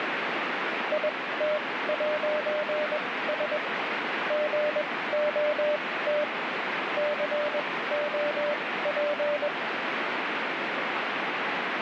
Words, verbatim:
(no speech)